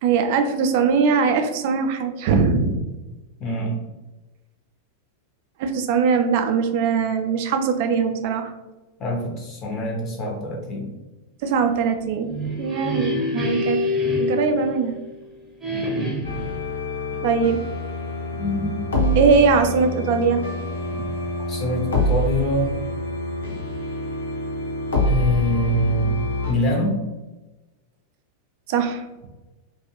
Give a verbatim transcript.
هي ألف وتسعمية، هي ألف وتسعمية وحاجة. مم. ألف وتسعمية، لا مش مش حافظة تاريخ بصراحة. ألف وتسعمية وتسعة وتلاتين. تسعة وتلاتين، يعني يعني كانت قريبة منها. طيب، ايه هي عاصمة إيطاليا؟ عاصمة إيطاليا مم، ميلانو. صح.